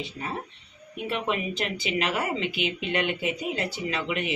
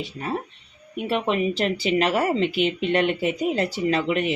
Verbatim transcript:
చేసిన ఇంకా కొంచెం చిన్నగా మీకు పిల్లలకైతే ఇలా చిన్నగా కూడా